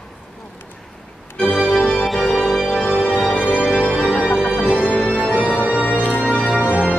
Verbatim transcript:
(no speech)